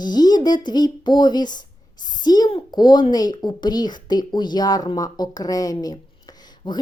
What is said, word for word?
Їде твій повіз, сім коней упрігти у ярма окремі.